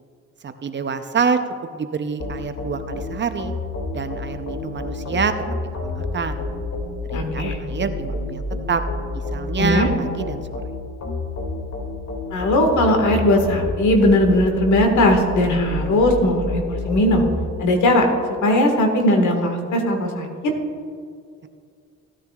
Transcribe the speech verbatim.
Sapi dewasa cukup diberi air dua kali sehari dan air minum manusia tetap diutamakan. Berikan Oke. air di waktu yang tetap, misalnya Mhm. pagi dan sore. Lalu kalau air buat sapi benar-benar terbatas dan harus mengurangi porsi minum, ada cara supaya sapi nggak gampang stres atau sakit?